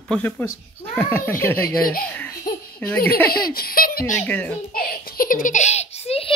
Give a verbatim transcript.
Push it, push. Gaya, gaya. Gaya, gaya.